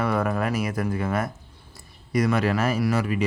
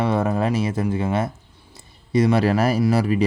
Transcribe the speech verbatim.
விவரங்களை நீங்கள் தெரிஞ்சுக்கோங்க. இது மாதிரியான இன்னொரு வீடியோ